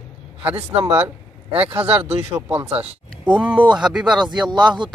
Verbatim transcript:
হাদিস নাম্বার এক হাজার দুইশো পঞ্চাশ। উম্মু হাবিবা রাদিয়াল্লাহু